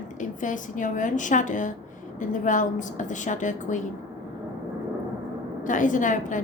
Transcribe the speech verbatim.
in facing your own shadow in the realms of the Shadow Queen. That is an aeroplane